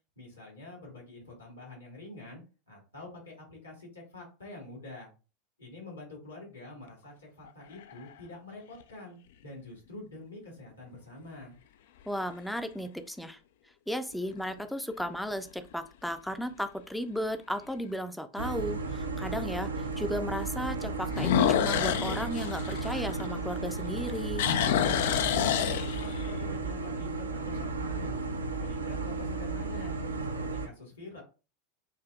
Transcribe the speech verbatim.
Misalnya berbagi info tambahan yang ringan atau pakai aplikasi cek fakta yang mudah. Ini membantu keluarga merasa cek fakta itu tidak merepotkan dan justru demi kesehatan bersama. Wah, menarik nih tipsnya. Iya sih, mereka tuh suka males cek fakta karena takut ribet atau dibilang sok tahu. Kadang ya, juga merasa cek fakta itu cuma buat orang yang nggak percaya sama keluarga sendiri. Mereka jadi nyaman ribet atau sok tahu. Berikan contoh sederhana, seperti kasus viral